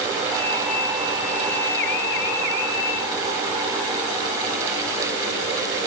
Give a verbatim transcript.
(no speech)